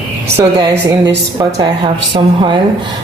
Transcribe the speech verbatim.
So guys, in this pot I have some oil.